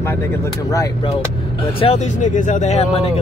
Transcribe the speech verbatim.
My nigga looking right, bro. But tell these niggas how they have my nigga